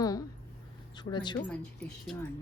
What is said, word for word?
చూడొచ్చు. మంచి టిష్యూ అండి.